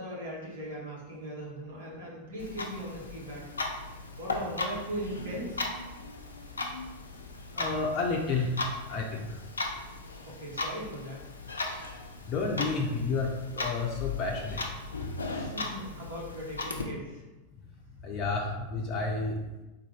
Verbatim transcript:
a reality check. I'm asking whether you know, and, and please give me honest feedback. What are one too intense? Uh, a little, I think. Okay, sorry for that. Don't be. You are uh, so passionate. About predicting kids. Yeah, which I